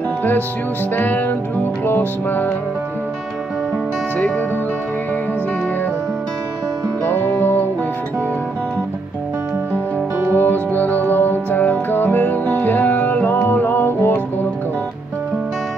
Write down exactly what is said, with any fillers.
unless you stand too close, my dear. Take her to Louisiana, long, long way from here. The war's been a long time coming, yeah, a long, long war's gonna come.